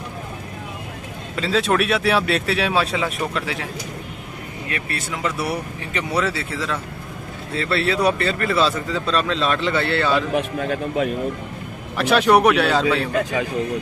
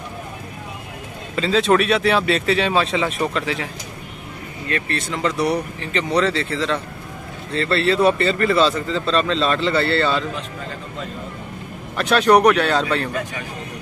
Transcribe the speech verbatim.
परिंदे छोड़ी जाते हैं, आप देखते जाएं माशाल्लाह, शो करते जाएं। ये पीस नंबर दो, इनके मोहरे देखिए ज़रा। जी भाई ये तो आप पेयर भी लगा सकते थे पर आपने लाट लगाई है यार। बस मैं कहता हूँ भाई अच्छा शौक हो जाए यार भाई।